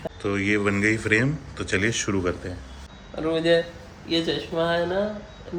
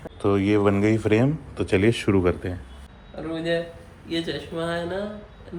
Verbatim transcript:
तो ये बन गई फ्रेम, तो चलिए शुरू करते हैं। और मुझे ये चश्मा है ना